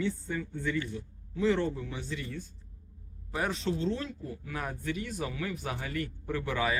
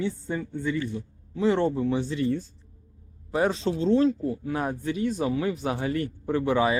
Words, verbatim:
Місце зрізу. Ми робимо зріз. Першу бруньку над зрізом ми взагалі прибираємо.